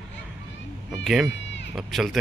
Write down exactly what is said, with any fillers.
अब गेम अब चलते हैं।